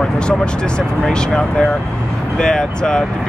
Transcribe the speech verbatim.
There's so much disinformation out there that uh,